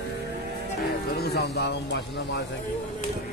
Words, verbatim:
Sarı Sandıağın başına maalesef